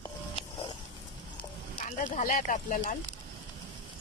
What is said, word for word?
कांदा झालाय आता आपला लाल.